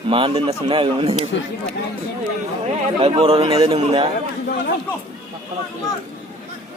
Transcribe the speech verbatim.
ማን እንደነስና ያገምን አይ ቦሮን ነደ ነውና